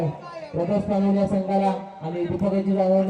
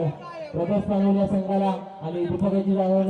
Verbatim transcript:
प्रथम स्थान संघाला आणि विभागाची जागा